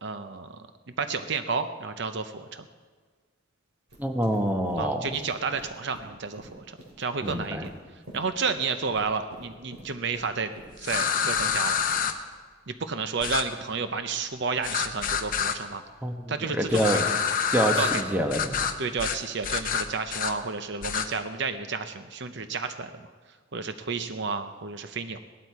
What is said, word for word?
呃，你把脚垫高，然后这样做俯卧撑。啊，就哦，你脚搭在床上，然后再做俯卧撑，这样会更明白。难一点。然后这你也做完了，你你就没法再再再增加了。你不可能说让一个朋友把你书包压你身上你就做俯卧撑吧，哦，他就是自这就要动会就要器做到你，械了是吧？对，叫器械，就像你说的夹胸啊，或者是龙门架，龙门架也是夹胸，胸就是夹出来的嘛，或者是推胸啊，或者是飞鸟。